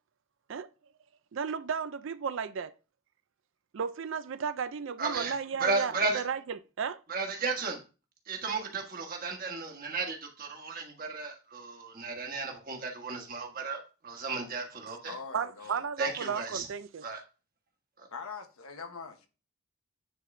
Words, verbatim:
Eh? Don't look down to people like that. Lofinas bitagadini gulo la ya ya the rajil. Eh? Brother Jackson, ito mo kita fulo kadanden nanade Doctor Ole Bara lo nadani ana bukunga to wonas ma bara lo zaman jak fulo. Okay. Thank you guys. Thank you. Alas, ejama.